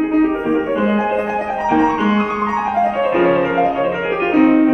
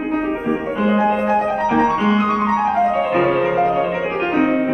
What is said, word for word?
(no speech)